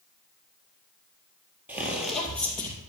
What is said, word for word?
(no speech)